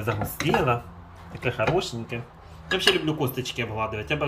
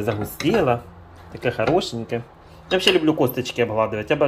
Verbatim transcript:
загустела, такая хорошенькая. Я вообще люблю косточки обгладывать.